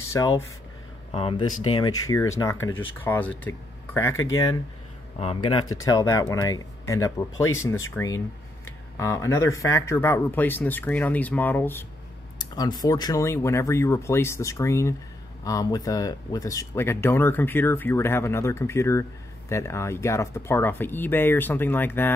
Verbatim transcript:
itself. Um, this damage here is not going to just cause it to crack again. Uh, I'm going to have to tell that when I end up replacing the screen. Uh, another factor about replacing the screen on these models, unfortunately, whenever you replace the screen um, with a with a like a donor computer, if you were to have another computer that uh, you got off the part off of eBay or something like that,